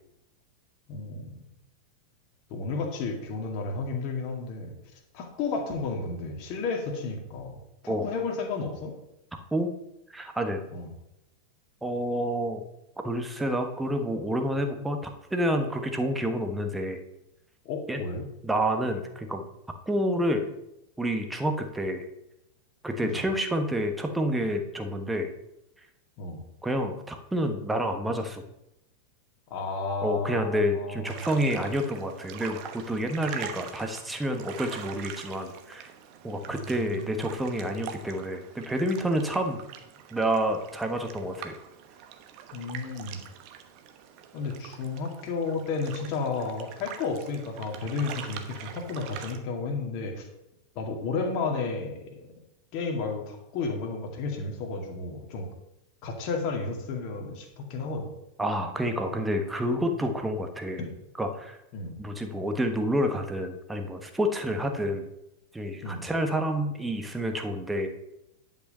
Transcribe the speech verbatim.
어, 또 오늘같이 비 오는 날에 하기 힘들긴 한데 탁구 같은 거는 근데 실내에서 치니까 탁구 어, 해볼 생각은 없어? 탁구? 아, 네. 어, 어, 글쎄, 나, 그래, 뭐, 오랜만에 해볼까? 탁구에 대한 그렇게 좋은 기억은 없는데, 어? 예, 왜? 나는, 그니까, 탁구를 우리 중학교 때, 그때 응. 체육 시간 때 쳤던 게 전부인데, 어. 그냥 탁구는 나랑 안 맞았어. 어, 그냥 내 좀 아, 적성이 아니었던 것 같아. 근데 그것도 옛날이니까 다시 치면 어떨지 모르겠지만, 뭔가 그때 내 적성이 아니었기 때문에. 근데 배드민턴은 참, 나 잘 맞았던 것 같아. 음. 근데 중학교 때는 진짜 할 거 없으니까 다 배드민턴도 이렇게 탁구나 다 재밌게 하고 했는데 나도 오랜만에 게임 말고 탁구 이런 거 해보니까 되게 재밌어가지고 좀 같이 할 사람이 있었으면 싶었긴 하거든. 아, 그니까. 근데 그것도 그런 것 같아. 그니까, 응, 뭐지, 뭐, 어딜 놀러를 가든, 아니 뭐, 스포츠를 하든, 좀 같이 응, 할 사람이 있으면 좋은데,